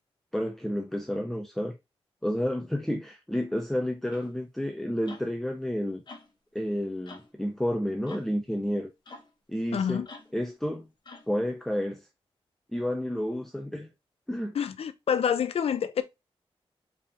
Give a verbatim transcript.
para que lo empezaran a usar. O sea, porque, li- o sea, literalmente le entregan el, el informe, ¿no? El ingeniero. Y Ajá. dice, esto puede caerse. Y van y lo usan. Pues básicamente